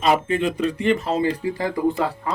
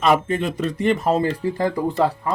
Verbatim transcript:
आपके जो तृतीय भाव में स्थित है तो उस स्थान